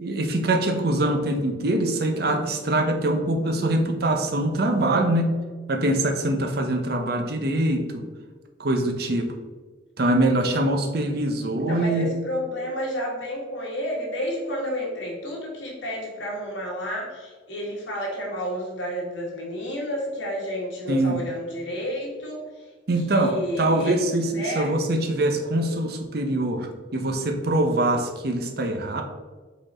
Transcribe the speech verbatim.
E ficar te acusando o tempo inteiro, isso aí estraga até um pouco da sua reputação no trabalho, né? Vai pensar que você não está fazendo o trabalho direito, coisa do tipo. Então é melhor chamar o supervisor Então, mas esse e... problema já vem com ele desde quando eu entrei. Tudo que pede para arrumar lá, ele fala que é mau uso da- das meninas, que a gente não tá Sim. olhando direito, Então, que talvez ele, se, se se né? você tivesse com o seu superior e você provasse que ele está errado,